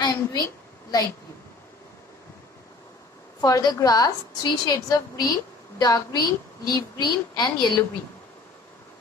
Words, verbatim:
I am doing light blue. For the grass, three shades of green, dark green, leaf green and yellow green.